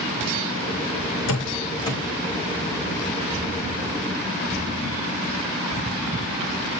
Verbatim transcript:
(no speech)